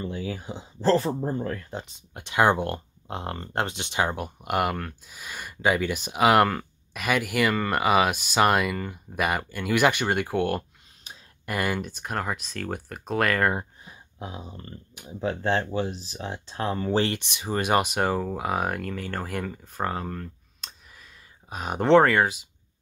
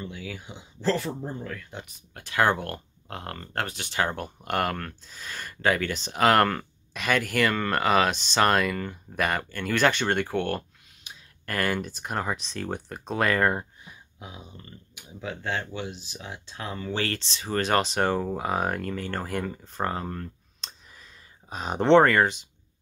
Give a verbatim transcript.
Brimley. Wilford Brimley. That's a terrible, um, that was just terrible, um, diabetes. Um, had him, uh, sign that, and he was actually really cool, and it's kind of hard to see with the glare, um, but that was, uh, Tom Waits, who is also, uh, you may know him from, uh, The Warriors.